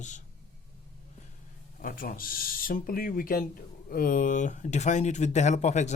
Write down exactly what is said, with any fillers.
Simply we can uh, define it with the help of example.